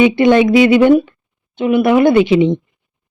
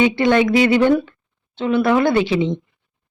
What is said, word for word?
একটি লাইক দিয়ে দিবেন। চলুন তাহলে দেখে নিই।